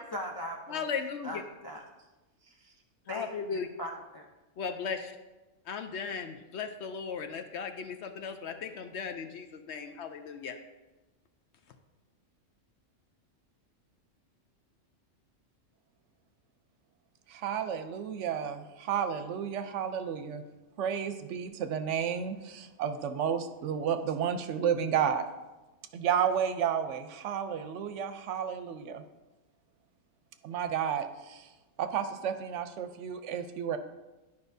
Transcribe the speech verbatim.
Hallelujah. Hallelujah. Well, bless you. I'm done. Bless the Lord. Let God give me something else, but I think I'm done in Jesus' name. Hallelujah. Hallelujah. Hallelujah. Hallelujah. Praise be to the name of the most, the, the one true living God. Yahweh, Yahweh. Hallelujah. Hallelujah. My God. Apostle Stephanie, not sure if you, if you were